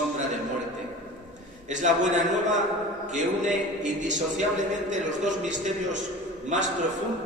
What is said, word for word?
sombra de muerte. Es la buena nueva que une indisociablemente los dos misterios más profundos